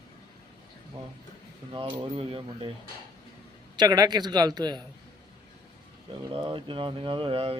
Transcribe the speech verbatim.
ਨਾਲ ਹੋਰ ਵੀ ਗਏ ਮੁੰਡੇ। ਝਗੜਾ ਕਿਸ ਗੱਲ ਤੋਂ ਹੋਇਆ? ਝਗੜਾ ਜਨਾਨੀਆਂ ਦਾ ਹੋਇਆ।